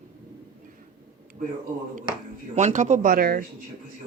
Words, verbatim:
We're all aware of your one cup of butter,